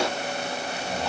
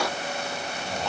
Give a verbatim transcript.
(no speech)